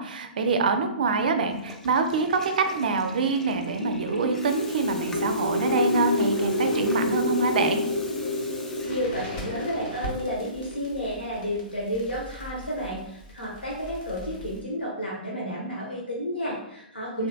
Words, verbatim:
Vậy thì ở nước ngoài á bạn, báo chí có cái cách nào riêng nè để mà giữ uy tín khi mà mạng xã hội nó đang, ơ, ngày càng phát triển mạnh hơn hông hả bạn? Nhiều tờ báo lớn các bạn ơi, như là bê bê xê nè, hay là điều The New York Times á bạn, hợp tác với các tổ chức kiểm chứng độc lập để mà đảm bảo uy tín nha. Họ cũng